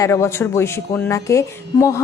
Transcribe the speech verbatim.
তেরো বছর বয়সী কন্যাকে মহা